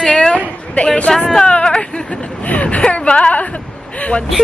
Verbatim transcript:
to the Asian store. We're back. One